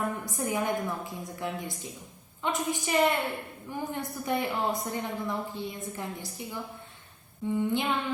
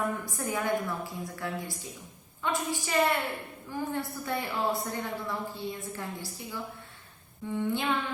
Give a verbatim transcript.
seriale do nauki języka angielskiego. Oczywiście, mówiąc tutaj o serialach do nauki języka angielskiego, nie mam